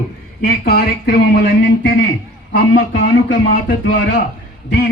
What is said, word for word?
ఈ కార్యక్రమములన్నింటినీ అమ్మ కానుక మాత ద్వారా